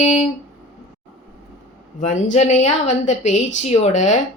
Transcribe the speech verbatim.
வஞ்சனையா வந்த பேச்சியோட